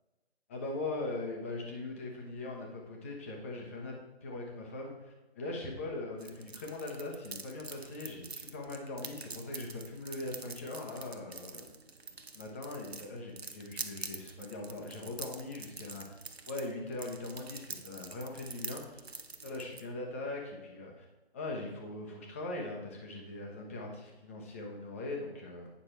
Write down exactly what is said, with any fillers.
Ah bah moi, euh, bah, je t'ai eu au téléphone hier, on a papoté, puis après j'ai fait un apéro avec ma femme. Mais là, je sais pas, le- on a pris du crément d'Alsace, il est pas bien passé, j'ai super mal dormi, c'est pour ça que j'ai pas pu me lever à cinq heures là, euh, ce matin, et bah, là j'ai j'ai- j'ai- j'ai- c'est pas dire endormi, j'ai redormi jusqu'à ouais, huit heures, huit heures moins dix, ça m'a vraiment fait du bien. Ça là, je suis bien d'attaque, et puis euh, ah, il faut, faut que je travaille là, parce que j'ai des impératifs financiers à honorer, donc euh,